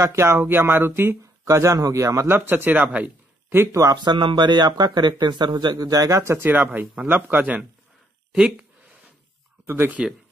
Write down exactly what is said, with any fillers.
का क्या हो गया मारुति, कजन हो गया, मतलब चचेरा भाई। ठीक, तो ऑप्शन नंबर ए आपका करेक्ट आंसर हो जाएगा, चचेरा भाई मतलब कजन। ठीक, तो देखिए